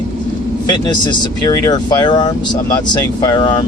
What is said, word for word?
Fitness is superior to firearms. I'm not saying firearms